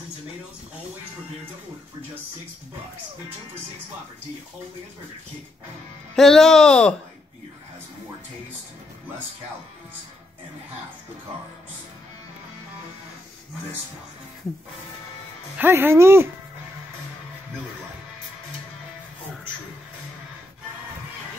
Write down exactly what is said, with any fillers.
Tomatoes always prepared to order for just six bucks. The two for six Whopper deal only at Burger King. Hello. Light beer has more taste, less calories, and half the carbs. This one. Hi, honey. Miller Lite. Oh, true.